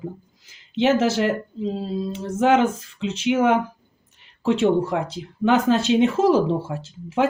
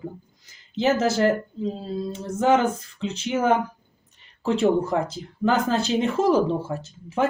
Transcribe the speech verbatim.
Я навіть зараз включила котел у хаті. У нас наче й не холодно у хаті,